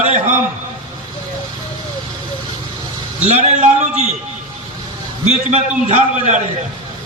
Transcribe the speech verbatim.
अरे हम लड़े लालू जी, बीच में तुम झाल बजा रहे हैं।